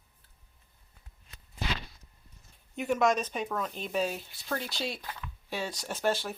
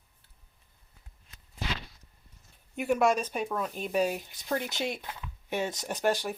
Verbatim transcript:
You can buy this paper on eBay. It's pretty cheap. It's especially